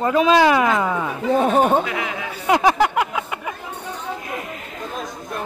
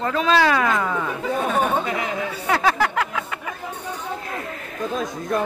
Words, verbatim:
Có中吗？有。